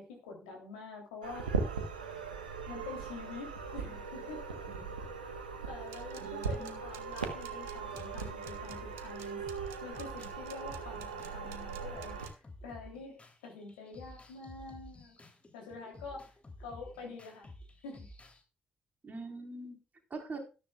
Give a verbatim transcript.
ที่กดดันมากเพราะว่ามันเป็นชีวิตแต่แล้วมันก็เป็นความรักเป็นความสัมพันธ์เป็นความผูกพันมันคือสิ่งที่เรียกว่าความสัมพันธ์ก็เลยเป็นอะไรที่ตัดสินใจยากมากแต่สุดท้ายก็เขาไปดีแล้วค่ะอืมก็คือ